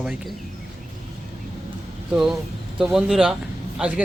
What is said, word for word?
সবাইকে। তো তো বন্ধুরা, আজকে